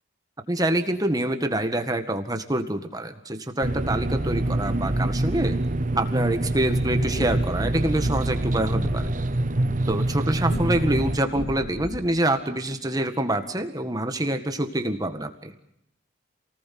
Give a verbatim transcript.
আপনি চাইলে কিন্তু নিয়মিত ডায়রি লেখার একটা অভ্যাস করে তুলতে পারেন, যে ছোট একটা তালিকা তৈরি করা বা কারোর সঙ্গে আপনার এক্সপিরিয়েন্স গুলো একটু শেয়ার করা, এটা কিন্তু সহজ একটা উপায় হতে পারে। তো ছোট সাফল্য এগুলি উদযাপন করলে দেখবেন যে নিজের আত্মবিশ্বাসটা যে এরকম বাড়ছে এবং মানসিক একটা শক্তি কিন্তু পাবেন আপনি।